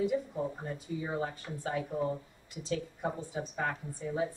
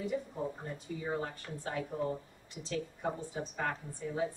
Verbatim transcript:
difficult on a two-year election cycle to take a couple steps back and say, let's